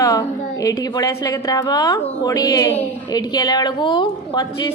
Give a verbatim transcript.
एठी पड़े आसले केतरा हबो बीस एठी आला बेलकू पच्चीस